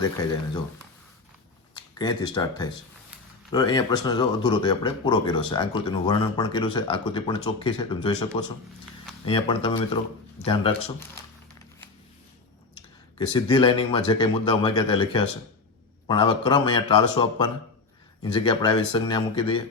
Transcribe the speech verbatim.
દેખાઈ જાય ને જો ક્યાંયથી સ્ટાર્ટ થાય છે. તો અહીંયા પ્રશ્ન જો અધૂરો તો આપણે પૂરો કર્યો છે. આકૃતિનું વર્ણન પણ કર્યું છે, આકૃતિ પણ ચોખ્ખી છે, તમે જોઈ શકો છો. અહીંયા પણ તમે મિત્રો ધ્યાન રાખશો કે સીધી લાઇનિંગમાં જે કંઈ મુદ્દાઓ માંગ્યા ત્યાં લખ્યા છે, પણ આવા ક્રમ અહીંયા ટાળશો આપવાના. એની જગ્યાએ આપણે આવી સંજ્ઞા મૂકી દઈએ.